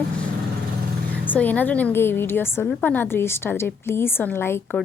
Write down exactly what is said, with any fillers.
So ಏನಾದರೂ ನಿಮಗೆ ಈ ವಿಡಿಯೋ ಸ್ವಲ್ಪನಾದರೂ ಇಷ್ಟ ಆದರೆ ಪ್ಲೀಸ್ ಒಂದು ಲೈಕ್ ಕೊಡಿ.